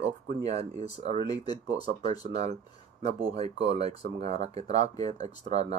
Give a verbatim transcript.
off ko niyan is uh, related po sa personal na buhay ko, like sa mga racket-racket, extra na